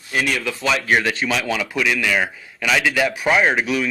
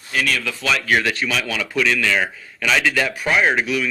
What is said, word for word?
any of the flight gear that you might want to put in there. And I did that prior to gluing